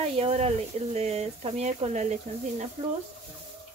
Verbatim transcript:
Y ahora le, les cambié con la lechoncina plus.